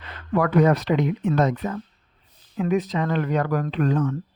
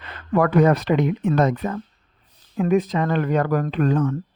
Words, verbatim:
what we have studied in the exam. In this channel we are going to learn